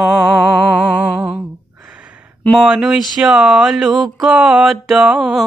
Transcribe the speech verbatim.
মনুষ্য লোকত